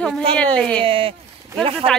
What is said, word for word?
هي اللي يرحلوا